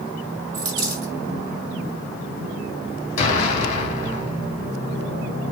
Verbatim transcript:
(no speech)